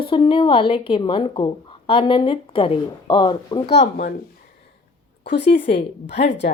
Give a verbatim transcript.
सुनने वाले के मन को आनंदित करे और उनका मन खुशी से भर जाए।